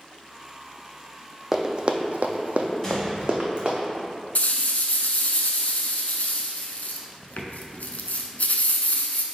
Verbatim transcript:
(no speech)